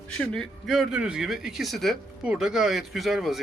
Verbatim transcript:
Şimdi gördüğünüz gibi ikisi de burada gayet güzel vaziyette.